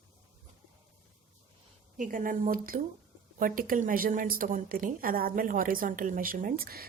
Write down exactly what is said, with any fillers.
ಈಗ ನಾನು ಮೊದಲು ವರ್ಟಿಕಲ್ ಮೆಜರ್ಮೆಂಟ್ಸ್ ತೊಗೊತೀನಿ, ಅದಾದಮೇಲೆ ಹಾರಿಸಾಂಟಲ್ ಮೆಜರ್ಮೆಂಟ್ಸ್.